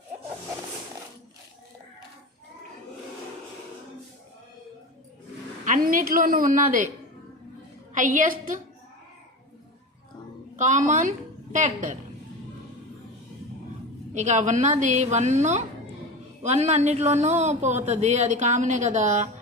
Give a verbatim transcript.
అన్నిట్లోనూ ఉన్నదే highest common factor. ఇక ఉన్నది వన్ వన్ అన్నిట్లోనూ పోతుంది, అది కామనే కదా.